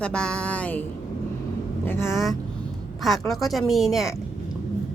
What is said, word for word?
สบายนะคะผักแล้วก็จะมีเนี่ย